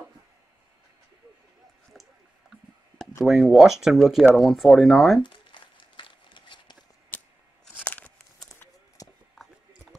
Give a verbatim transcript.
Dwayne Washington, rookie out of one forty-nine.